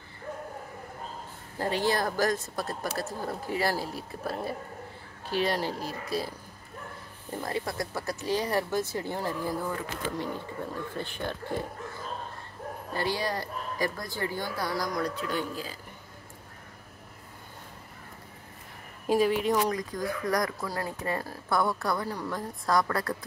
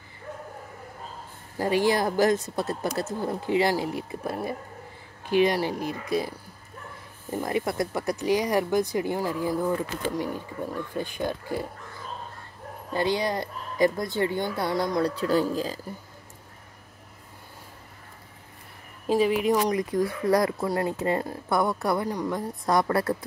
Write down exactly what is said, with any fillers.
நிறைய ஹர்பல்ஸ் பக்கத்து பக்கத்தில் வரும். கீழா நெல்லி இருக்குது பாருங்கள், கீழா நெல்லி இருக்குது. இது மாதிரி பக்கத்து பக்கத்துலேயே ஹெர்பல் செடியும் நிறைய வந்து ஒரு குப்பை மீன் இருக்குது பாருங்கள், ஃப்ரெஷ்ஷாக இருக்குது. நிறைய ஹெர்பல் செடியும் தானாக முளைச்சிடும் இங்கே. இந்த வீடியோ உங்களுக்கு யூஸ்ஃபுல்லாக இருக்கும்னு நினைக்கிறேன். பாவக்காவை நம்ம சாப்பிட கற்று